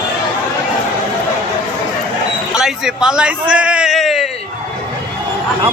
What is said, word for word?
পালাইছে পালাইছে